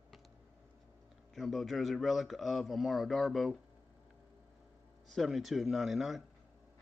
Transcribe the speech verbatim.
Jumbo jersey relic of Amara Darboh, seventy-two of ninety-nine.